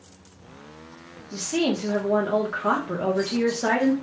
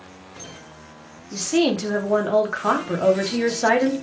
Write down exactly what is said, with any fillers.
You seem to have won old Cropper over to your side in